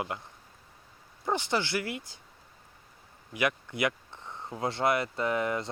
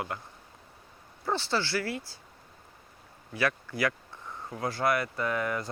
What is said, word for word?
Просто живіть, як, як вважаєте за